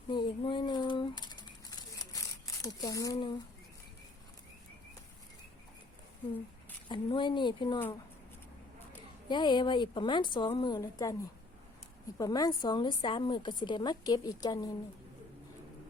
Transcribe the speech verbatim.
นี่อีกหน่วยหนึ่งอีกจากหน่วยหนึ่งอืมอันหน่วยนี่พี่น้องย่าเอว่าอีกประมาณสองมื้อนะจ้ะนี่อีกประมาณสองหรือสามมื้อก็สิได้มาเก็บอีกจ้ะนี่